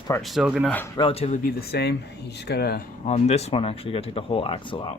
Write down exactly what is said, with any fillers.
Part's still gonna relatively be the same. You just gotta, on this one actually, you gotta take the whole axle out.